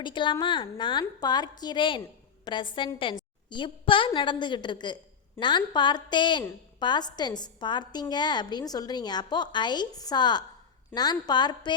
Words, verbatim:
படிக்கலாமா? நான் பார்க்கிறேன் ப்ரெசன்ட் டென்ஸ், இப்போ நடந்துக்கிட்டு இருக்கு. நான் பார்த்தேன் பாஸ்ட் டென்ஸ், பார்த்தீங்க அப்படின்னு சொல்கிறீங்க, அப்போது ஐ சா. நான் பார்ப்பேன்